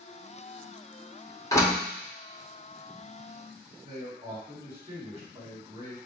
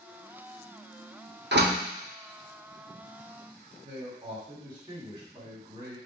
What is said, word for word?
They are often distinguished by a gray